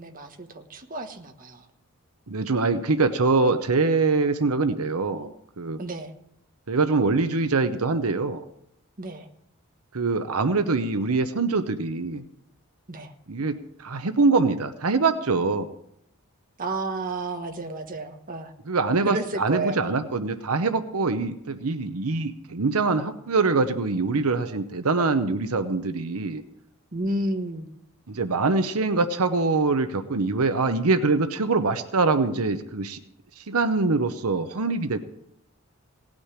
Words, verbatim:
맛을 더 추구하시나 봐요. 네, 좀 아니 그러니까 저 제 생각은 이래요. 그 네. 제가 좀 원리주의자이기도 한데요. 네. 그 아무래도 이 우리의 선조들이 네. 이게 다 해본 겁니다. 다 해봤죠. 아, 맞아요, 맞아요. 어, 그 안 해봤 그랬을 안 해보지 거예요. 않았거든요. 다 해봤고 이, 이, 이 굉장한 학구열을 가지고 이 요리를 하신 대단한 요리사분들이 음, 이제 많은 시행과 착오를 겪은 이후에 아 이게 그래도 최고로 맛있다라고 이제 그 시, 시간으로서 확립이 됐,